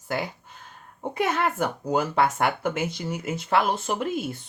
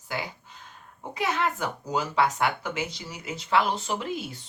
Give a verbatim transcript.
certo? O que é razão? O ano passado também a gente, a gente falou sobre isso.